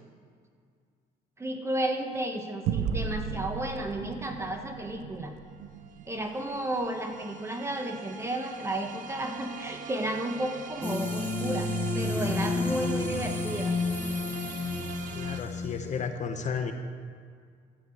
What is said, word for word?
Cruella Tension, sí, demasiado buena, a mí me encantaba esa película. Era como las películas de adolescentes de nuestra época, que eran un poco como oscuras, pero era muy, muy divertida. Claro, así es, era con Sally.